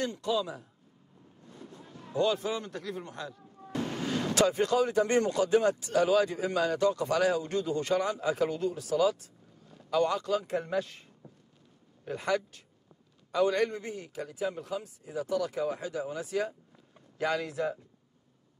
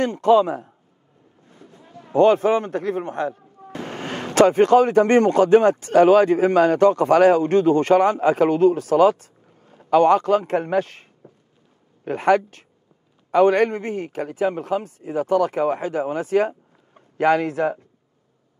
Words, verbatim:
إن قام هو الفرار من تكليف المحال. طيب في قول تنبيه مقدمة الواجب إما أن يتوقف عليها وجوده شرعا كالوضوء للصلاة أو عقلا كالمشي للحج أو العلم به كالإتيان بالخمس إذا ترك واحدة ونسي. يعني إذا